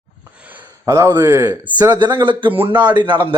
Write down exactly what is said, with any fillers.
அதாவது சில தினங்களுக்கு முன்னாடி நடந்த